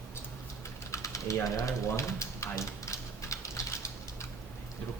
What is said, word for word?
에이아이알 원 아이 이렇게